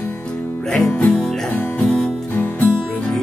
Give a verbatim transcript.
red light.